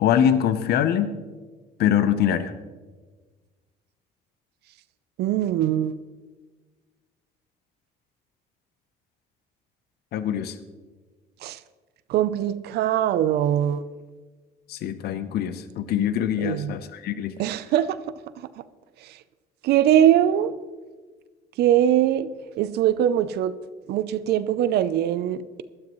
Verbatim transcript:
o alguien confiable, pero rutinario. Mm, Está curioso. complicado. Sí, está bien curioso. Aunque yo creo que ya Eh, sab- sabría que elegir. Creo que estuve con mucho, mucho tiempo con alguien